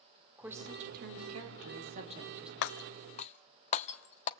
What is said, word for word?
Corset-turned character is subject to